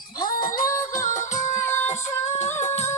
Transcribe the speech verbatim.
ভালোবাসা